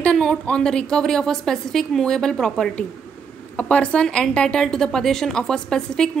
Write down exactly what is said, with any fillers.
a note on the recovery of a specific movable property. A person entitled to the possession of a specific